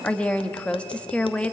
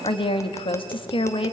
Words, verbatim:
Are there any pros to steer away